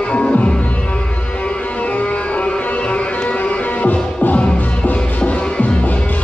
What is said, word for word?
(no speech)